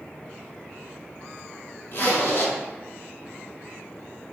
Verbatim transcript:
(no speech)